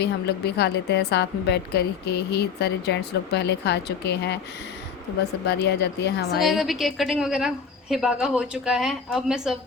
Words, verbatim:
हम लोग भी खा लेते हैं साथ में बैठ कर के ही। सारे जेंट्स लोग पहले खा चुके हैं तो बस बारी आ जाती है हमारी। so, अभी केक कटिंग वगैरह हिबा का हो चुका है। अब मैं सब